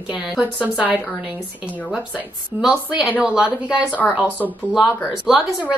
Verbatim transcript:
Again, put some side earnings in your websites. Mostly, I know a lot of you guys are also bloggers. Blog is a really